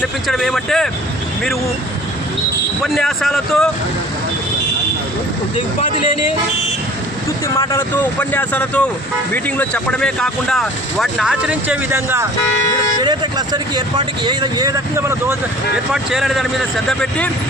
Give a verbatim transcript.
చెప్పించడం ఏమంటే మీరు ఉపన్యాసాలతో దిగ్బాధి లేని ఉత్తుత్తి మాటలతో ఉపన్యాసాలతో మీటింగ్లో చెప్పడమే కాకుండా వాటిని ఆచరించే విధంగా మీరు చేనేత క్లస్టర్కి ఏర్పాటుకి ఏ ఏ రకంగా మనం ఏర్పాటు చేయాలనే దాని మీద శ్రద్ధ పెట్టి